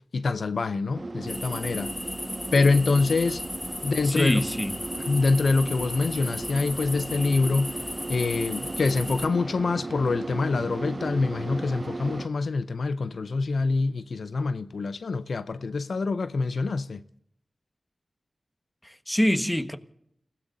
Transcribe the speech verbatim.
y tan salvaje, ¿no? De cierta manera. Pero entonces, dentro de Sí, lo, sí. dentro de lo que vos mencionaste ahí, pues de este libro, eh, que se enfoca mucho más por lo del tema de la droga y tal, me imagino que se enfoca mucho más en el tema del control social y, y quizás la manipulación, ¿o qué? A partir de esta droga que mencionaste. Sí, sí,